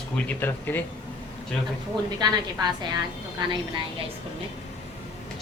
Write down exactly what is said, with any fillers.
School की तरफ के लिए। चलो फिर फूल भी कान्हा के पास है, आज तो कान्हा ही बनाएगा स्कूल में।